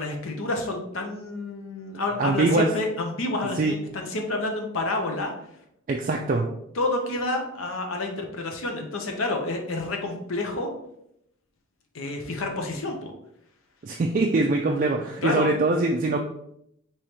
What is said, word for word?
las escrituras son tan ambiguas, siempre, ambiguas sí. Están siempre hablando en parábola. Exacto. Todo queda a, a la interpretación. Entonces, claro, es, es re complejo eh, fijar posición. Po. Sí, es muy complejo. Claro. Y sobre todo si, si no